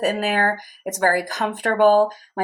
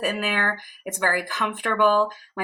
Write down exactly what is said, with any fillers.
in there. It's very comfortable. My